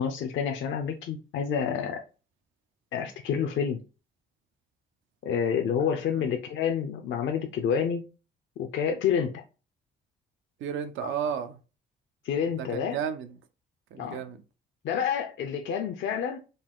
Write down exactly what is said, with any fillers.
ممثل تاني عشان انا ميكي عايزه افتكر له فيلم. آه، اللي هو الفيلم اللي كان مع ماجد الكدواني، وكان طير انت. طير انت، اه. طير ده انت كان ده. جامد، كان اه، جامد. ده بقى اللي كان فعلا